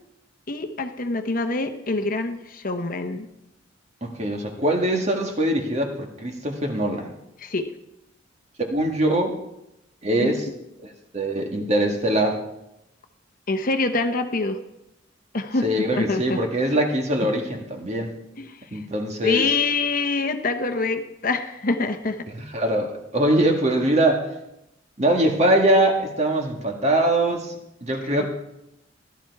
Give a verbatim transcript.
y alternativa D, El Gran Showman. Ok, o sea, ¿cuál de esas fue dirigida por Christopher Nolan? Sí. Según yo, es este, Interestelar. ¿En serio, tan rápido? Sí, creo que sí, porque es la que hizo El Origen también. Entonces, Sí, está correcta. claro. Oye, pues mira, nadie falla, estamos empatados. Yo creo,